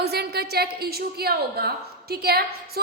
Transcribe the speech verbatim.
Thousand का check issue किया होगा, ठीक है। सो